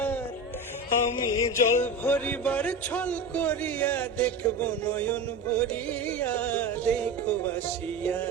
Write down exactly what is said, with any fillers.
আমি জল ভরিবার ছল করিয়া দেখব নয়ন ভরিয়া দেখো আসিয়া।